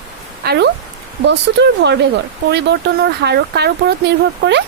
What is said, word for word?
আৰু বস্তুটোৰ ভৰবেগৰ পৰিৱৰ্তনৰ হাৰ কাৰ ওপৰত নিৰ্ভৰ কৰে